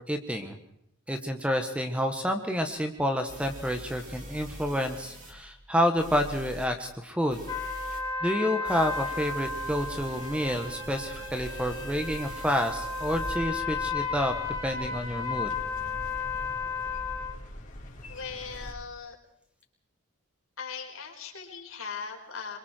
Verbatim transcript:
eating. It's interesting how something as simple as temperature can influence how the body reacts to food. Do you have a favorite go to meal specifically for breaking a fast, or do you switch it up depending on your mood? Well, I actually have a